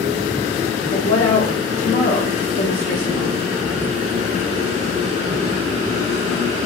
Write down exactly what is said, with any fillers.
And what out tomorrow for Mister Simone?